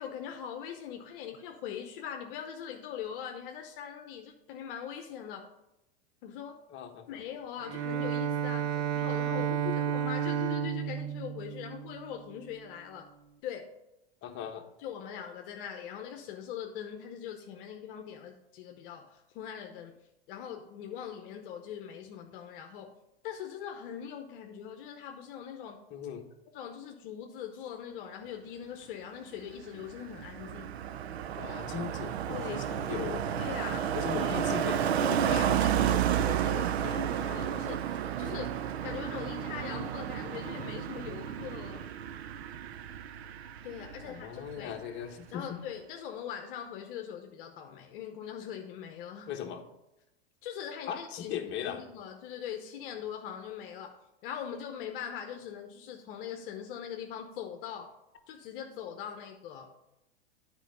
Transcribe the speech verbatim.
我感觉好危险，你快点，你快点回去吧，你不要在这里逗留了，你还在山里，就感觉蛮危险的。我说啊，没有啊，就很有意思啊。然后，然后我然后我妈就对对对，就赶紧催我回去。然后过一会儿我同学也来了，对，啊哈，就我们两个在那里。然后那个神社的灯，它是只有前面那个地方点了几个比较昏暗的灯，然后你往里面走就是没什么灯，然后但是真的很有感觉哦，就是它不是有那种嗯哼，那种就是竹子做的那种，然后有滴那个水，然后那个水就一直流，真的很安静。哇，听着非对，常有，对呀、而且有意境诶。就是就是感觉有种阴差阳错的感觉，就也没什么游客了。对，而且它就妈呀，这对，个 然后对，但是我们晚上回去的时候就比较倒霉，因为公交车已经没了。为什么就是它已经那啊？几个已经点没了？封了，对对对，七点多好像就没了，然后我们就没办法，就只能就是从那个神社那个地方走到，就直接走到那个。